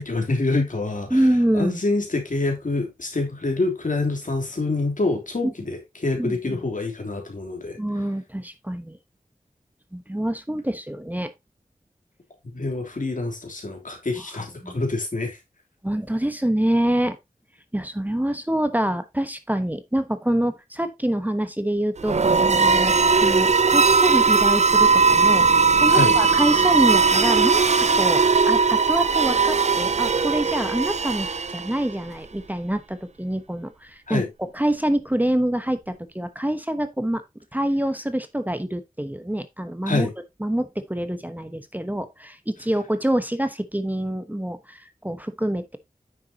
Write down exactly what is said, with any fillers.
言われるよりかは、うん。安心して契約してくれるクライアントさん数人と長期で契約できる方がいいかなと思うので、ああ、確かに。それはそうですよね。これはフリーランスとしての駆け引きのところですね。本当ですね。いや、それはそうだ。確かに。なんかこの、さっきの話で言うと、あの、その、こっそり依頼するとかも、その人ははい。会社員だから、なんかこう、あ、後々分かって、あ、これじゃああなたのじゃないじゃない、みたいになった時に、この、なんかはい。こう、会社にクレームが入った時は、会社がこう、ま、対応する人がいるっていうね、あの、はい。守る、守ってくれるじゃないですけど、一応こう上司が責任もこう含めて